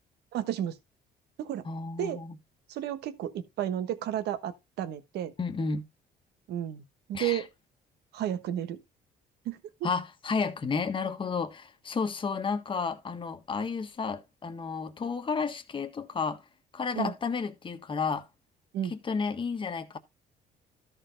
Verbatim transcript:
私も、だから、あで、あ、それを結構いっぱい飲んで体温めて、うんうん。うん。で、早く寝る。あ、早くね。なるほど。そうそう。なんか、あの、ああいうさ、あの、唐辛子系とか、体うん、温めるっていうから、うん。きっとね、いいんじゃないか。